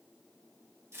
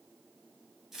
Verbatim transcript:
(no speech)